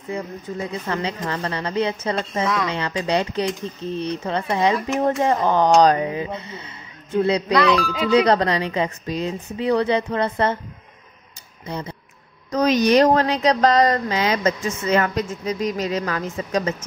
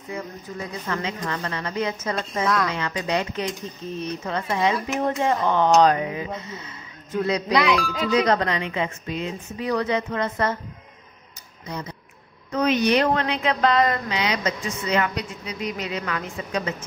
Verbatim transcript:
से अपने चूल्हे के सामने खाना बनाना भी अच्छा लगता है। तो मैं यहाँ पे बैठ गई थी कि थोड़ा सा हेल्प भी हो जाए और चूल्हे पे चूल्हे का बनाने का एक्सपीरियंस भी हो जाए थोड़ा सा। तो ये होने के बाद मैं बच्चों से यहाँ पे जितने भी मेरे मामी सबका बच्चे